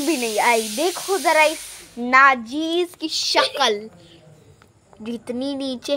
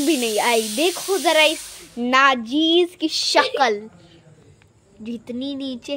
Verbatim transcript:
भी नहीं आई। देखो जरा इस नाजीज की शक्ल, जितनी नीचे